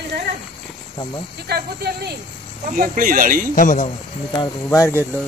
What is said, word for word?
मोकळी झाली. थांबा थांबा मी काढतो बाहेर घेतलं.